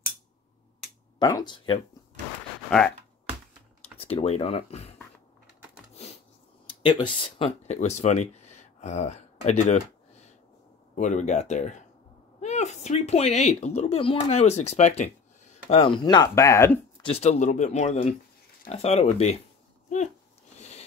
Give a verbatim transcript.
Bounce? Yep. Alright. Let's get a weight on it. It was, it was funny. Uh, I did a, what do we got there? Eh, three point eight. A little bit more than I was expecting. Um, not bad. Just a little bit more than I thought it would be. Eh.